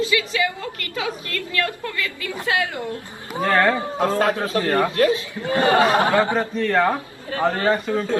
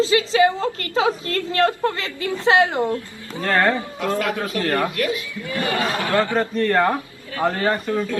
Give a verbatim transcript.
Życzę walkie-talkie w nieodpowiednim celu. Nie, to akurat nie ja. To akurat nie ja, ale ja chciałbym